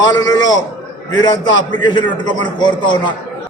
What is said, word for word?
పాలనలో మీరంతా అప్లికేషన్ పెట్టుకోమని కోరుతా ఉన్నా.